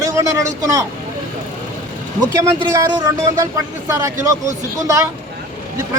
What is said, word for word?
ఇవ్వండి అని అడుగుతున్నాం. ముఖ్యమంత్రి గారు రెండు వందలు పట్టుకిస్తారా కిలోకు? సిగ్గుందా?